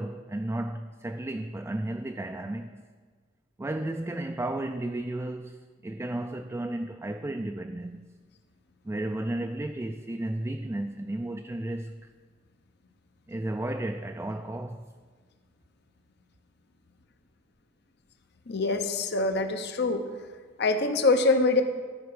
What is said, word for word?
and not settling for unhealthy dynamics. While this can empower individuals, it can also turn into hyper independence, where vulnerability is seen as weakness and emotional risk is avoided at all costs. Yes, uh, that is true. I think social media